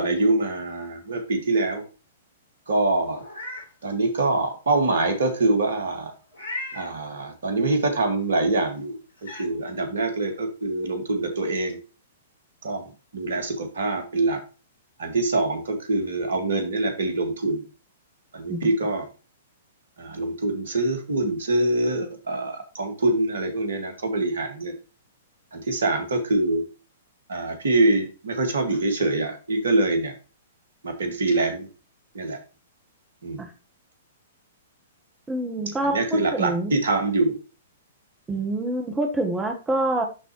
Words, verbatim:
อายุมาเมื่อปีที่แล้วก็ตอนนี้ก็เป้าหมายก็คือว่าอ่าตอนนี้พี่ก็ทำหลายอย่างอยู่ก็คืออันดับแรกเลยก็คือลงทุนกับตัวเองก็ดูแลสุขภาพเป็นหลักอันที่สองก็คือเอาเงินนี่แหละเป็นลงทุนตอนนี้พี่ก็ลงทุนซื้อหุ้นซื้อกองทุนอะไรพวกนี้นะก็บริหารเงินอันที่สามก็คือพี่ไม่ค่อยชอบอยู่เฉยๆอ่ะพี่ก็เลยเนี่ยมาเป็นฟรีแลนซ์นี่แหละอืมอืมก็นี่คือหลักๆที่ทำอยู่อืมพูดถึงว่าก็